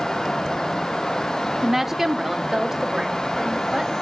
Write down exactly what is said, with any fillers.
The magic umbrella fell to the brim. What?